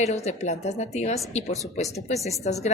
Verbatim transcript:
de plantas nativas y por supuesto pues estas